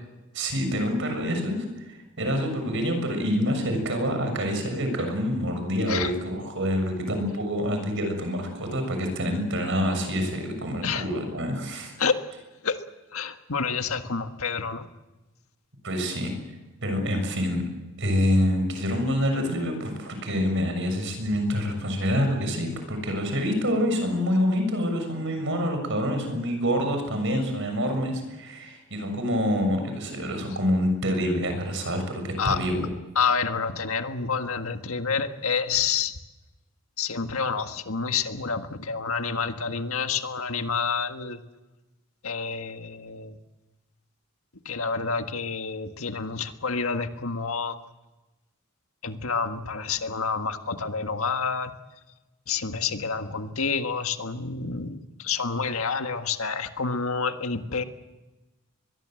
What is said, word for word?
Sí, tenía un perro de esos. Era súper pequeño, pero y yo me acercaba a acariciarle y el cabrón me mordía, porque como, joder, bro, quita un poco más de que era tu mascota para que estén entrenados así ese como el culo, ¿eh? Bueno, ya sabes cómo es Pedro, ¿no? Pues sí, pero en fin, eh, quisiera un gol de retrieve pues porque me daría ese sentimiento de responsabilidad, porque sí, porque los he visto bro, y son muy bonitos, bro, son muy monos los cabrones, son muy gordos también, son enormes y son como, yo qué sé, bro, son como un teddy bear, ¿sabes? Pero que está vivo. A ver, bro, tener un Golden Retriever es siempre una opción muy segura porque es un animal cariñoso, un animal eh, que la verdad que tiene muchas cualidades como en plan para ser una mascota del hogar y siempre se quedan contigo, son, son muy leales, o sea, es como el pez